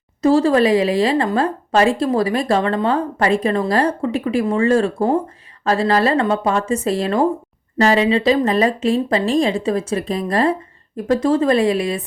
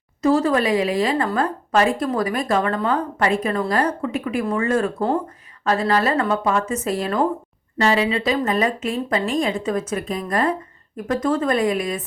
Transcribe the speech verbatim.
தூதுவளை இலையை நம்ம பறிக்கும் போதுமே கவனமாக பறிக்கணுங்க. குட்டி குட்டி முள் இருக்கும், அதனால நம்ம பார்த்து செய்யணும். நான் ரெண்டு டைம் நல்லா க்ளீன் பண்ணி எடுத்து வச்சுருக்கேங்க. இப்போ தூதுவளை இலையை